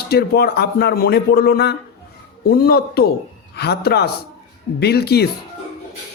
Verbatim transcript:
কষ্টের পর আপনার মনে পড়ল না? উন্মত্ত, হাতরাস, বিলকিস